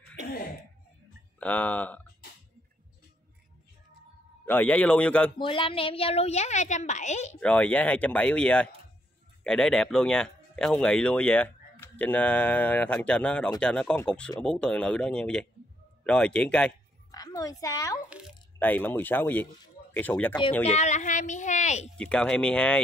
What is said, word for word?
À. Rồi giá Zalo nhiêu cân? mười lăm này em giao lưu giá hai trăm bảy mươi. Rồi giá hai trăm bảy mươi quý vị ơi. Cây đế đẹp luôn nha. Cái hung nghị luôn quý vị ơi. Trên uh, thân trên nó, đoạn trên nó có một cục bú từ nữ đó nha quý vị. Rồi chuyển cây. Mã mười sáu. Đây mã mười sáu quý vị. Cây xù gia cấp nha quý vị. Chiều cao là hai mươi hai. Chiều cao hai mươi hai.